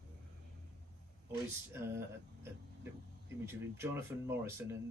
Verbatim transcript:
Or is uh, a, a little image of him, Jonathan Morrison, and